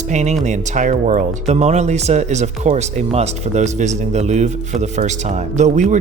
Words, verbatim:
painting in the entire world. The Mona Lisa is of course a must for those visiting the Louvre for the first time. Though we were